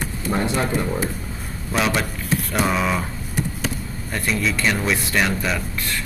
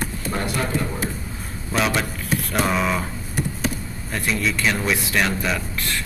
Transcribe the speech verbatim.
Mine's not gonna work. Well, but uh, I think you can withstand that